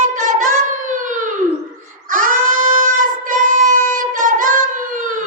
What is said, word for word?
कदम